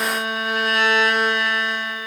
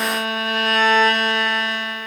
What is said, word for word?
(no speech)